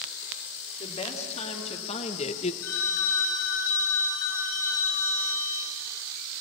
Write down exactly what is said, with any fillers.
The best time to find it is...